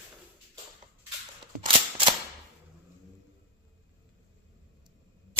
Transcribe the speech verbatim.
(no speech)